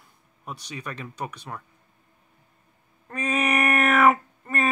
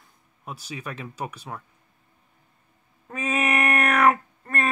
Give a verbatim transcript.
Let's see if I can focus more. Meow.